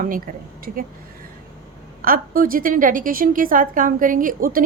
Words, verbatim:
नहीं करें, ठीक है। आप जितने डेडिकेशन के साथ काम करेंगे उतनी